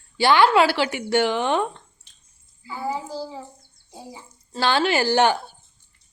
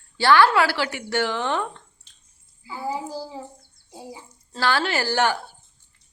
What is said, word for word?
ಯಾರು ಮಾಡಿಕೊಟ್ಟಿದ್ದು? ನಾನು ಎಲ್ಲ